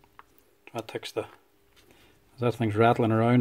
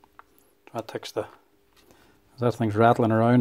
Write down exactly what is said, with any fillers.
That takes the, as that thing's rattling around.